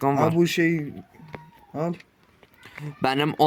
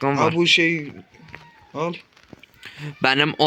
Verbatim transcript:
Tamam. Al bu şeyi. Al. Benim